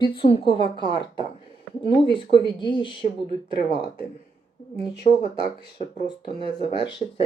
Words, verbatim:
Підсумкова карта. Ну, військові дії ще будуть тривати. Нічого так ще просто не завершиться.